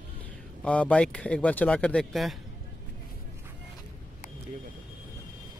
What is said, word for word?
Bike एक बार चला कर देखते हैं।